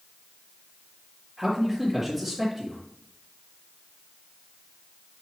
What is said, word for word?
How can you think I should suspect you?